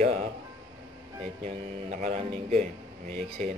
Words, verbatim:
Yeah, kahit yung nakaraang linggo eh, may eksena